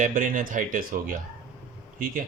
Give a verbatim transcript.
लेब्रेनाथाइटिस हो गया, ठीक है।